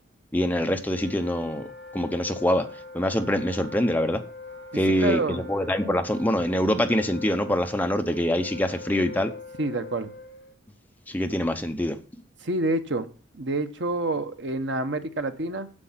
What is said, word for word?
y en el resto de sitios no, como que no se jugaba. Me, sorpre me sorprende, la verdad, que, sí, claro. que se juegue también por la zona... Bueno, en Europa tiene sentido, ¿no? Por la zona norte, que ahí sí que hace frío y tal. Sí, tal cual. Sí que tiene más sentido. Sí, de hecho, de hecho, en América Latina